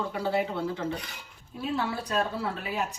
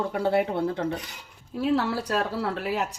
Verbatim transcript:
കൊടുക്കേണ്ടതായിട്ട് വന്നിട്ടുണ്ട്. ഇനി നമ്മൾ ചേർക്കുന്നുണ്ടല്ലോ ഈ അച്ചാർ